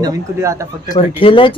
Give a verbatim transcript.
नवीन कुली आता फक्त